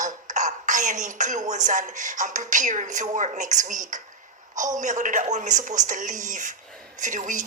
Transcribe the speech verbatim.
and uh, ironing clothes and, and preparing for work next week. How am I going to do that when I'm supposed to leave for the week?